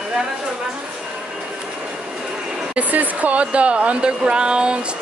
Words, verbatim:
This is called the underground